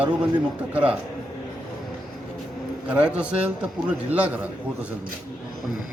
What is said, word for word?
दारूबंदी मुक्त करा, करायचं असेल तर पूर्ण जिल्हा करा, होत असेल पण